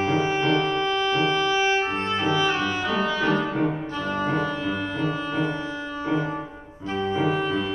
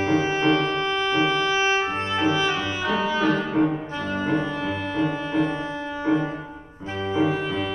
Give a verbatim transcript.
(no speech)